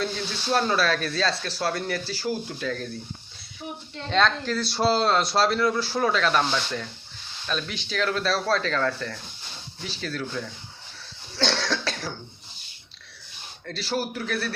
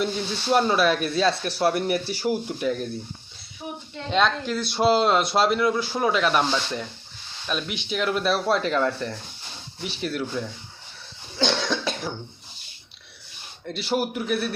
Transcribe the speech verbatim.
কিনছি চুয়ান্ন টাকা কেজি, আজকে সয়াবিন নিয়েছি সত্তর টাকা কেজি। এক কেজি সয়াবিনের উপরে ষোলো টাকা দাম বাড়ছে, তাহলে বিশ টাকার উপরে দেখো কয় টাকা বাড়ছে, বিশ কেজির উপরে। এটি সত্তর কেজি